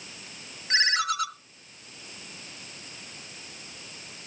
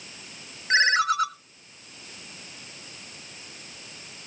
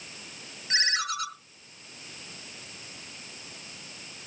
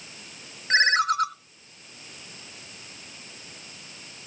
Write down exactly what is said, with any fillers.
(no speech)